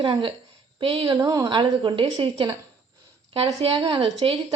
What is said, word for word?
பேய்களும் அழுது கொண்டே சிரித்தன. கடைசியாக அந்த செய்தி